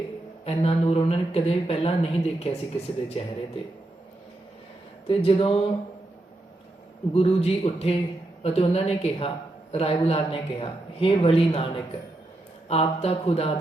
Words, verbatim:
ਇੰਨਾ ਨੂਰ ਉਹਨਾਂ ਨੇ ਕਦੇ ਵੀ ਪਹਿਲਾਂ ਨਹੀਂ ਦੇਖਿਆ ਸੀ ਕਿਸੇ ਦੇ ਚਿਹਰੇ 'ਤੇ। ਅਤੇ ਜਦੋਂ ਗੁਰੂ ਜੀ ਉੱਠੇ ਅਤੇ ਉਹਨਾਂ ਨੇ ਕਿਹਾ, ਰਾਏ ਬੁਲਾਰ ਨੇ ਕਿਹਾ, ਹੇ ਵਲੀ ਨਾਨਕ, ਆਪ ਤਾਂ ਖੁਦਾ